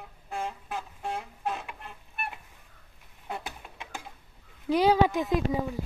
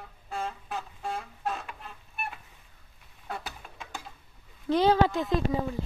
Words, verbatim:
ये बातें सीखने वाली